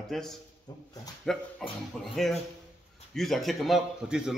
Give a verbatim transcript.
This. Okay. Yep. I'm gonna put them here. Usually I kick them up, but these are